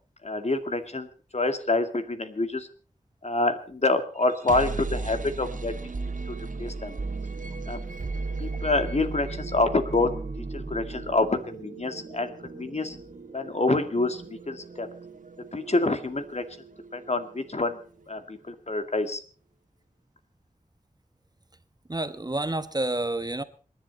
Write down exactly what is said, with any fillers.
uh, real connection. Choice lies between the individuals uh, the, or fall into the habit of letting to replace them. Uh, people, uh, real connections offer growth, digital connections offer convenience, and convenience, when overused, weakens depth. The future of human connections depend on which one uh, people prioritize. Well, one of the you know